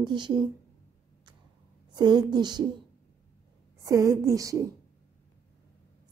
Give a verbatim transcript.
quindici, sedici, sedici,